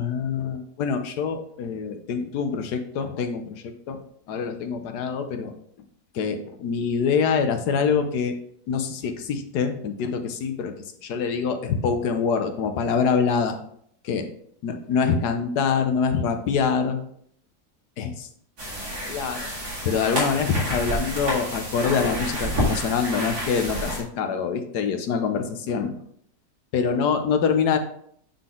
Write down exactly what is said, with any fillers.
Ah, bueno, yo eh, te- tuve un proyecto, tengo un proyecto, ahora lo tengo parado, pero que mi idea era hacer algo que no sé si existe, entiendo que sí, pero que yo le digo spoken word, como palabra hablada, que no, no es cantar, no es rapear, es hablar, pero de alguna manera estás hablando acorde a la música que está sonando, no es que no te haces cargo, ¿viste? Y es una conversación, pero no, no termina